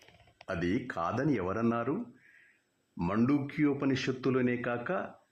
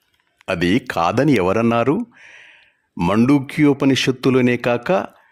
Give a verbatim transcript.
అది కాదని ఎవరన్నారు? మండూక్యోపనిషత్తులోనే కాక